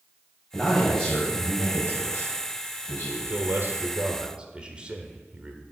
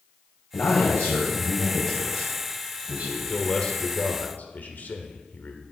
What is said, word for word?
And I answered, Negative. Ezekiel less of the gods, as you say, he replied.